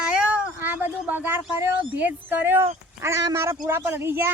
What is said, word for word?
આયો આ બધું બગાડ કર્યો ભેજ કર્યો અને આ મારા પૂરા પર રહી ગયા